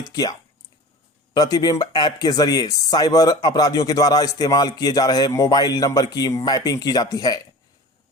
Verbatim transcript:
किया। प्रतिबिंब ऐप के जरिए साइबर अपराधियों के द्वारा इस्तेमाल किए जा रहे मोबाइल नंबर की मैपिंग की जाती है।